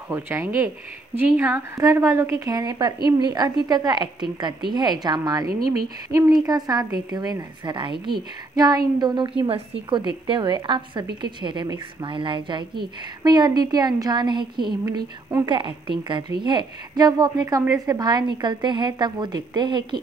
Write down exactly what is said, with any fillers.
हो जाएंगे। जी हाँ, घर वालों के कहने पर इमली आदित्य का एक्टिंग करती है, जहाँ मालिनी भी इमली का साथ देते हुए नजर आएगी, जहाँ इन दोनों की मस्ती को देखते हुए आप सभी के चेहरे में एक स्माइल आ जाएगी। वही आदित्य अनजान है कि इमली उनका एक्टिंग कर रही है। जब वो अपने कमरे से बाहर निकलते हैं तब वो देखते हैं कि